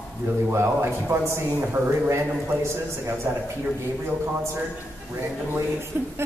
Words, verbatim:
really well. I keep on seeing her in random places. Like I was at a Peter Gabriel concert randomly.